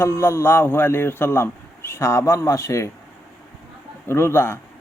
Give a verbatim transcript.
সাল্লাল্লাহু আলাইহি ওয়াসাল্লাম শাবান মাসে রোজা